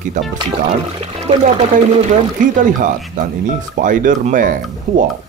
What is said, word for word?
kita bersihkan. Benda apakah ini friend? Kita lihat. Dan ini Spider-Man. Wow,